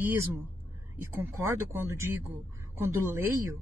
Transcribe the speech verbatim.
e concordo quando digo, quando leio